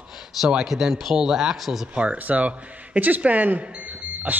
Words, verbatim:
so I could then pull the axles apart. So it's just been a